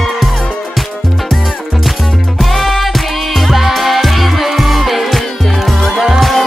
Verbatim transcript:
(no speech)